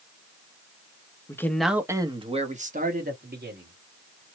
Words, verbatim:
We can now end where we started at the beginning.